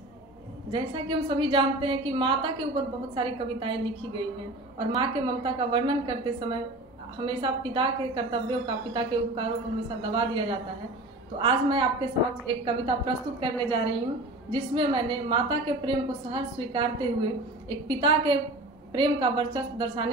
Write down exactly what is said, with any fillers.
जैसा कि हम सभी जानते हैं कि माता के ऊपर बहुत सारी कविताएं लिखी गई हैं और माँ के ममता का वर्णन करते समय हमेशा पिता के कर्तव्यों का, पिता के उपकारों को हमेशा दबा दिया जाता है। तो आज मैं आपके समक्ष एक कविता प्रस्तुत करने जा रही हूँ, जिसमें मैंने माता के प्रेम को सहर्ष स्वीकारते हुए एक पिता के प्रेम का वर्चस्व दर्शाने